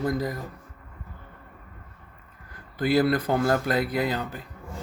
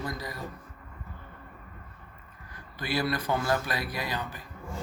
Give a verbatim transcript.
बन जाएगा। तो ये हमने फॉर्मूला अप्लाई किया यहाँ पे।